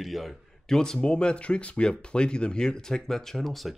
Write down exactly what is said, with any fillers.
video. Do you want some more math tricks? We have plenty of them here at the TechMath channel, so